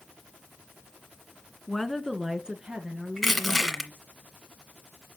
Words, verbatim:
Whether the lights of heaven are living again.